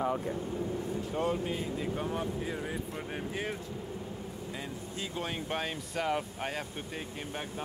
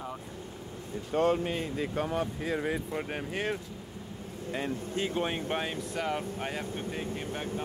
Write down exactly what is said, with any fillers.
Okay. He told me they come up here, wait for them here, and he going by himself. I have to take him back down.